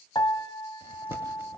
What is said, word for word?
(no speech)